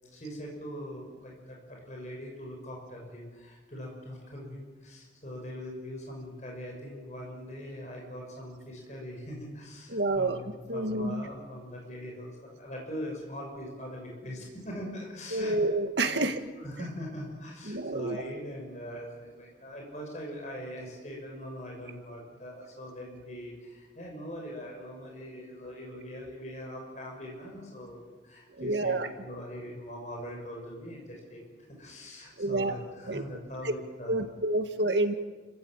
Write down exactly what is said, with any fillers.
She said to like that particular lady to look after him, to look after him. So they will give some curry. I think one day I got some fish curry from Wow. from Mm. uh, from that lady house. That too a small piece, not a big piece. So So I nice. ate and uh, said like uh, at first I I hesitated. No, no, I don't want. Uh, so then he, yeah, no worry, uh, no worry. So you, we are we are all family now. So please take it. Yeah. No worry. Even mom already told to me. Just take it. So Yeah. that It's that's how like it. Uh, sort of uh,